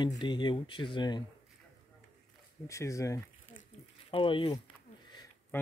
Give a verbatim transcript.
Day here, which is uh, which is uh, how are you?